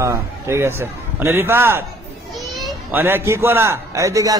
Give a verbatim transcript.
ঠিক আছে মানে রিফাত মানে কি কোনা এইদিকে